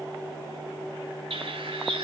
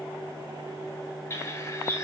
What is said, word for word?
(no speech)